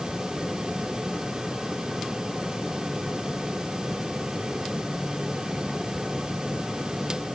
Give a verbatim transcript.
(no speech)